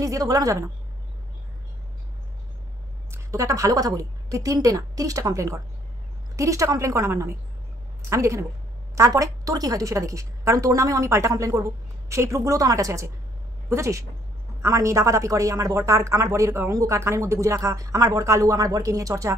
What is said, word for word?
দিয়ে তো ভোলানো যাবে না। তোকে একটা ভালো কথা বলি, তুই তিনটে না তিরিশটা কমপ্লেন কর, তিরিশটা কমপ্লেন কর আমার নামে, আমি দেখে নেবো। তারপরে তোর কি হয় তুই সেটা দেখিস, কারণ তোর নামেও আমি পাল্টা কমপ্লেন করবো, সেই প্রুফগুলোও তো আমার কাছে আছে, বুঝেছিস? আমার মেয়ে দাপাদাপি করে, আমার বর কার আমার বরের অঙ্গ কার কানের মধ্যে গুজে রাখা, আমার বর কালো, আমার বরকে নিয়ে চর্চা,